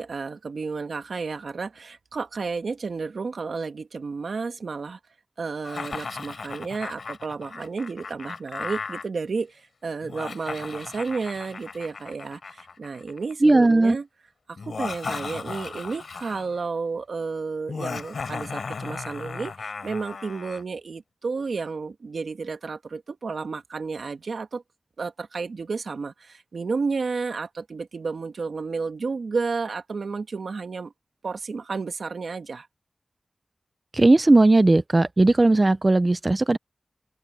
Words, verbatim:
Eee, kebingungan Kakak ya, karena kok kayaknya cenderung kalau lagi cemas malah, eee, nafsu makannya atau pola makannya jadi tambah naik gitu dari, eee, normal yang biasanya gitu ya, Kak, ya. Nah ini Iya. sebelumnya aku pengen tanya nih, ini kalau, eee, yang pada saat kecemasan ini memang timbulnya itu yang jadi tidak teratur itu pola makannya aja atau, eee, terkait juga sama minumnya atau tiba-tiba muncul ngemil juga atau memang cuma hanya porsi makan besarnya aja? Kayaknya semuanya deh, Kak. Jadi kalau misalnya aku lagi stres tuh kadang